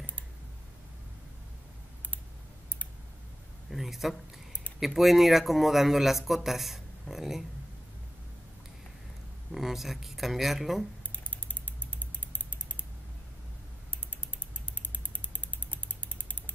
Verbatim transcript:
Listo. Y pueden ir acomodando las cotas, ¿vale? Vamos aquí a cambiarlo.